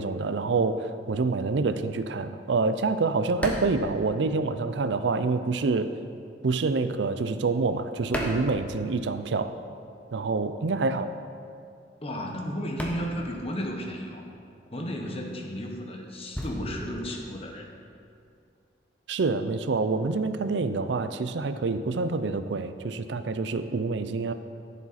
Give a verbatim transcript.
种的，然后我就买了那个厅去看，呃，价格好像还可以吧。我那天晚上看的话，因为不是不是那个就是周末嘛，就是五美金一张票，然后应该还好。哇，那五美金一张票比国内都便宜哦。国内有些挺离谱的，四五十都起步的人。是没错，我们这边看电影的话，其实还可以，不算特别的贵，就是大概就是五美金啊，